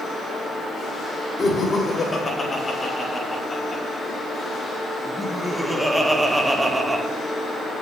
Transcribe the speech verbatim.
(no speech)